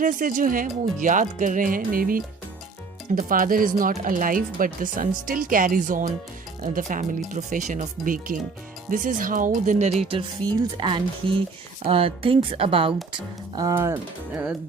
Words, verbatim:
से जो है वो याद कर रहे हैं. May be the father is not alive but the son still carries on uh, the family profession of baking. This is how the narrator feels, and he uh, thinks about uh, uh,